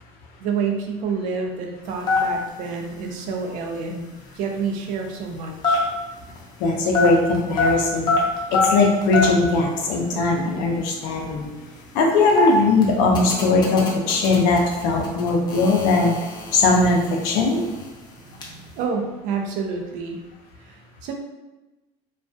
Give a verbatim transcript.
The way people lived and thought back then is so alien, yet we share so much. That's a great comparison. It's like bridging gaps in time and understanding. Have you ever read of historical fiction that felt more real than some non-fiction? Oh, absolutely. Some